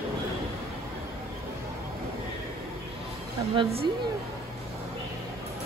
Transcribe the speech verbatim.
Tá vazio.